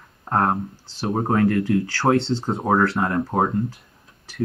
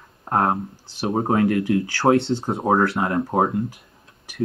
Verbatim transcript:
Um, so we're going to do choices because order is not important.